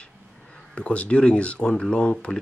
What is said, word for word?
because during his own long political